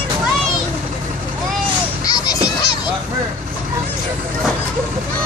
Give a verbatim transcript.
Wait! Hey! Oh, this is heavy!